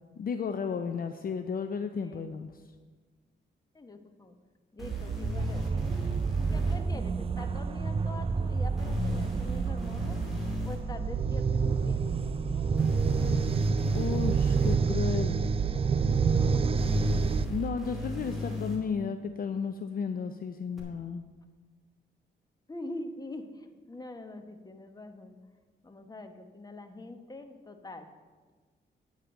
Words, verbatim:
Digo rebobinar, sí, devolver el tiempo, digamos. Sí, yo supongo. Listo, sigue yo. ¿Qué prefieres? ¿Estar dormida toda tu vida pero tener sueños hermosos o estar despierto y sufriendo? Uy, qué cruel. No, yo prefiero estar dormida que estar uno sufriendo así sin nada. Sí, no, no, no, sí tienes razón. Vamos a ver qué opina la gente. Total.